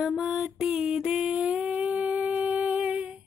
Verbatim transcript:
मती दे